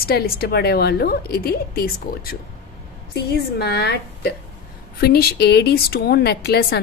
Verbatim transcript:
Style ఇష్టపడే వాళ్ళు ఇది తీసుకోవచ్చు. Seize mat finish AD stone necklace